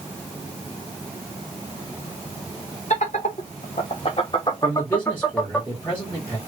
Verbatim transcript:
From the business quarter, they presently pack